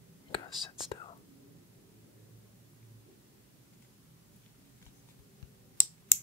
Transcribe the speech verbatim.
You gotta sit still.